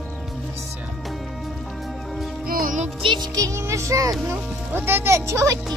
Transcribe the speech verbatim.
Все. Ну, ну птички не мешают, ну вот это тетя.